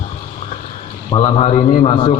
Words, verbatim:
Malam hari ini masuk